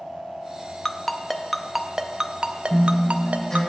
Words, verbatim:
(no speech)